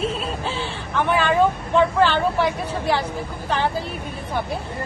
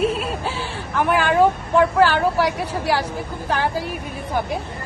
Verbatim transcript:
আমার আরো পরপর আরো কয়েকটা ছবি আসবে, খুব তাড়াতাড়ি রিলিজ হবে।